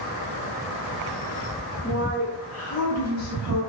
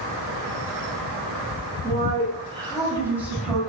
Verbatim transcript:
Why, how do you suppose